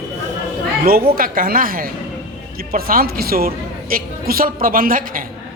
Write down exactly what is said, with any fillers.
लोगों का कहना है कि प्रशांत किशोर एक कुशल प्रबंधक हैं।